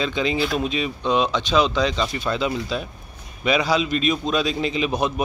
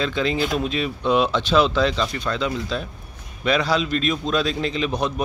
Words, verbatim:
Share करेंगे तो मुझे अच्छा होता है, काफ़ी फ़ायदा मिलता है। बहरहाल वीडियो पूरा देखने के लिए बहुत बहुत